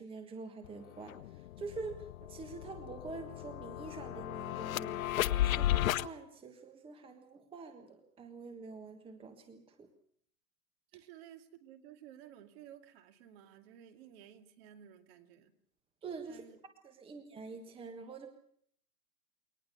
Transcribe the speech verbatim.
十年之后还得换，就是其实它不会说名义上跟你换，其实是还能换的。哎，我也没有完全搞清楚。就是类似于就是那种居留卡是吗？就是一年一签那种感觉。对，就是它只是一年一签，然后就